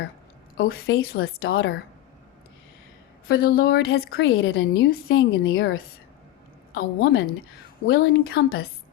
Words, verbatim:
O faithless daughter. For the Lord has created a new thing in the earth. A woman will encompass